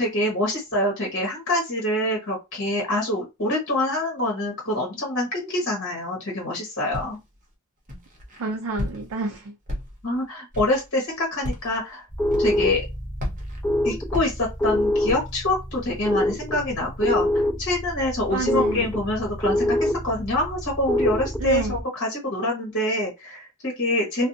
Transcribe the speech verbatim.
되게 멋있어요. 되게 한 가지를 그렇게 아주 오랫동안 하는 거는 그건 엄청난 끈기잖아요. 되게 멋있어요. 감사합니다. 아, 어렸을 때 생각하니까 되게 잊고 있었던 기억, 추억도 되게 많이 생각이 나고요. 최근에 저 오징어 맞아요. 게임 보면서도 그런 생각했었거든요. 아, 저거 우리 어렸을 때 네. 저거 가지고 놀았는데 되게 재밌